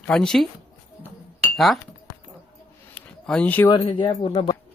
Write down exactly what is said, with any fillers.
ऐंशी हा ऐंशी वर्षाची आहे पूर्ण